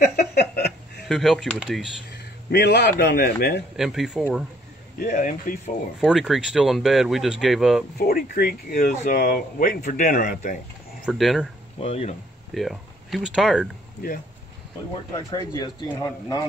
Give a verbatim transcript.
Who helped you with these? Me and Lyle done that, man. M P four. Yeah, M P four. Forty Creek's still in bed. We just gave up. Forty Creek is uh, waiting for dinner, I think. For dinner? Well, you know. Yeah. He was tired. Yeah. Well, he worked like crazy yesterday.